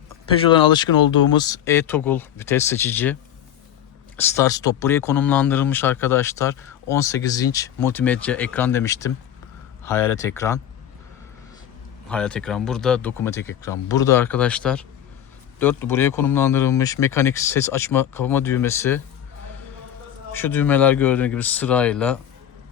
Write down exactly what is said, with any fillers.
Peugeot'dan alışkın olduğumuz e-toggle vites seçici. Start stop buraya konumlandırılmış arkadaşlar. on sekiz inç multimedya ekran demiştim. Hayalet ekran. Hayalet ekran burada. Dokunmatik ekran burada arkadaşlar. Dörtlü buraya konumlandırılmış. Mekanik ses açma kapama düğmesi. Şu düğmeler gördüğünüz gibi sırayla